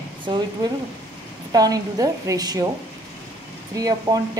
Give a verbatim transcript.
So it will turn into the ratio three upon ten